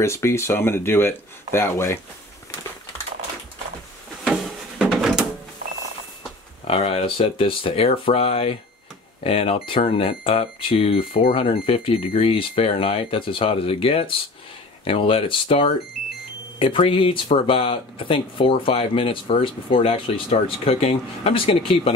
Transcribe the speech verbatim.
crispy, so I'm going to do it that way. Alright, I'll set this to air fry, and I'll turn it up to four hundred fifty degrees Fahrenheit. That's as hot as it gets, and we'll let it start. It preheats for about, I think, four or five minutes first before it actually starts cooking. I'm just going to keep an